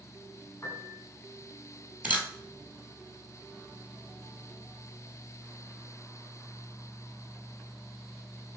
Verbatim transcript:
(no speech)